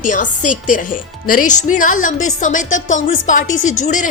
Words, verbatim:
सेकते रहे। नरेश मीणा लंबे समय तक कांग्रेस पार्टी से जुड़े रहे।